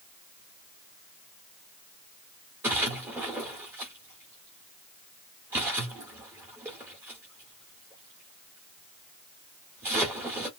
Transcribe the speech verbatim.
(no speech)